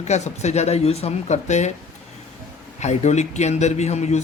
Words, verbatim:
का सबसे ज़्यादा यूज़ हम करते हैं। हाइड्रोलिक के अंदर भी हम यूज़